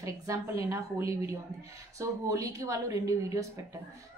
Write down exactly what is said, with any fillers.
For example నేను Holi video ఉంది, so హోలీకి వాళ్ళు రెండు వీడియోస్ పెట్టారు.